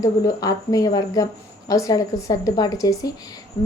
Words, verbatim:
బంధువులు ఆత్మీయ వర్గం అవసరాలకు సర్దుబాటు చేసి